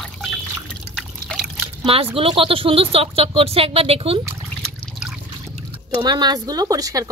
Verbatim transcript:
মাছগুলো কত সুন্দর চকচক করছে, একবার দেখুন। তোমার মাছগুলো পরিষ্কার